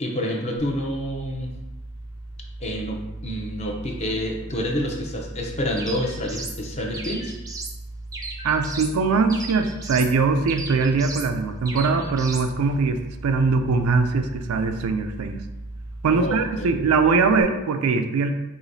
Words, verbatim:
Y por ejemplo, tú no, eh, no, mm, no pi- eh, tú eres de los que estás esperando Stranger, Stranger Things. Así con ansias, o sea, yo sí estoy al día con las demás temporadas, pero no es como que yo esté esperando con ansias que salga Stranger Things. Cuando salga, Oh, sí, la voy a ver porque es bien